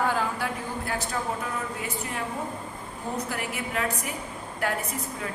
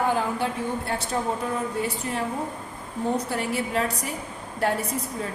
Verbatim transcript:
around the tube extra water और waste जो है वो मूव करेंगे ब्लड से डायलिसिस फ्लूइड